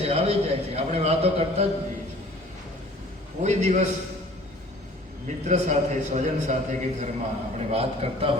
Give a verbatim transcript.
આવી જાય છે, આપણે વાતો કરતા જ જઈએ છીએ. કોઈ દિવસ મિત્ર સાથે, સ્વજન સાથે કે ઘરમાં આપણે વાત કરતા હોય